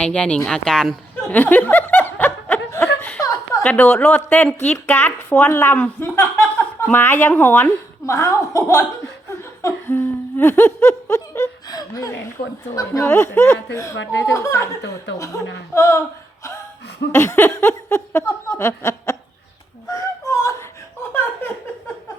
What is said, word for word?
ยายหนิงอาการกระโดดโลดเต้นกรี๊ดกราดฟ้อนลำหมายังหอนหมาหอนไม่เล่นคนสวยน้องแต่นะถือวัดได้ถือสามตัวตรงนะ